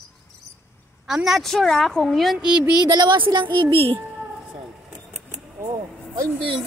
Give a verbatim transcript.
I'm not sure ah, kung yun E B. Dalawa silang E B. Oh, ay hindi.